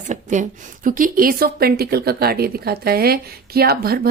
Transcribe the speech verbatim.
सकते हैं, क्योंकि एस ऑफ पेंटिकल का कार्ड ये दिखाता है कि आप भर भर